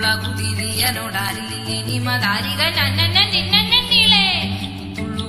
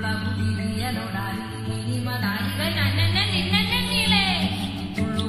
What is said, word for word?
Madariga